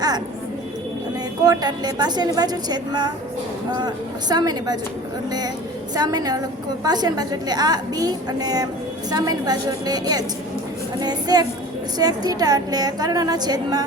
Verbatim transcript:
R અને કોટ એટલે પાછળની બાજુ છેદમાં સામેની બાજુ એટલે સામેની પાછળની બાજુ એટલે આ બી અને સામેની બાજુ એટલે એચ અને સેક સેક થીટા એટલે કર્ણના છેદમાં